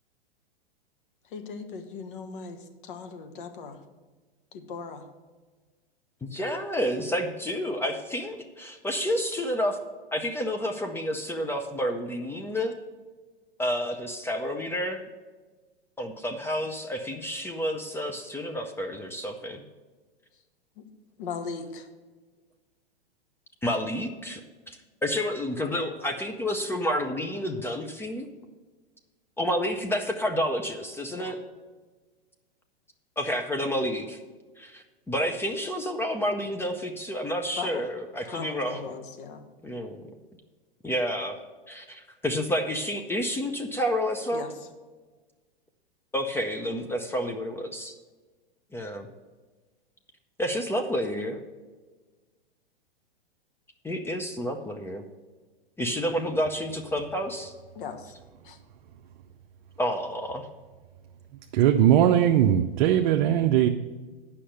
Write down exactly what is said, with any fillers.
Hey, David, you know my daughter, Deborah, Deborah. Yes, I do. I think, was she a student of, I think I know her from being a student of Marlene, uh, the tarot reader on Clubhouse. I think she was a student of hers or something. Malik. Malik? Because I think it was through Marlene Dunphy. Oh, Malik, that's the cardologist, isn't it? Okay, I heard of Malik. But I think she was around Marlene Dunphy too. I'm not sure. Oh, I could be wrong. Was, yeah. Mm. Yeah. It's just like, is she is she into tarot as well? Yes. Okay, then that's probably what it was. Yeah. Yeah, she's lovely. She is lovely. Is she the one who got you into Clubhouse? Yes. Aww. Good morning, David, Andy.